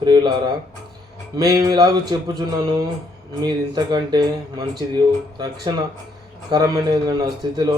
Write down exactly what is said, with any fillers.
ప్రియులారా, మేము ఇలాగ చెప్పుచున్నాను, మీరు ఇంతకంటే మంచిది రక్షణకరమైన స్థితిలో